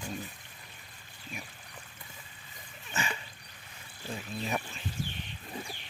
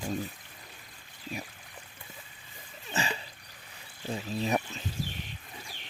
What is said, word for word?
ตรงนี้เนี่ยเอออย่างนี้ครับ